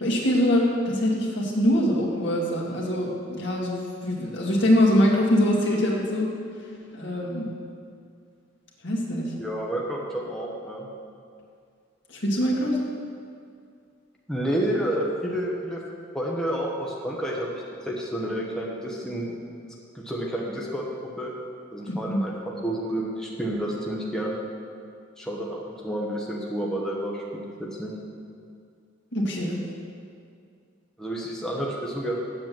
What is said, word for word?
Ich spiele sogar tatsächlich fast nur so Open-World-Sachen. Also, ja, so wie, also ich denke mal, so Minecraft und sowas zählt ja dazu. Ähm, ich weiß nicht. Ja, Minecraft glaube auch, ne? Spielst du Minecraft? Nee, äh, viele, viele Freunde auch aus Frankreich habe ich tatsächlich so eine kleine Dis es gibt so eine kleine Discord-Gruppe, da sind vor allem halt Franzosen drin, die spielen das ziemlich gern. Ich schaue dann ab und zu mal ein bisschen zu, aber selber spiele ich das jetzt nicht. Okay. Also wie es sich anhört, spielst du gern?